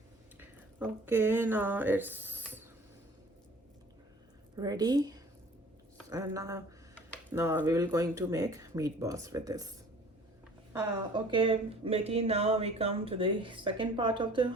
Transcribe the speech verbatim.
Okay, now it's ready, and now now we will going to make meatballs with this. Uh, okay, Betty, now we come to the second part of the